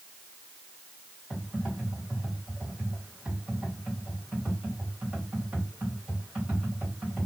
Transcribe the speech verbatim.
(no speech)